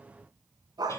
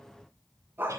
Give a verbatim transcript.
(no speech)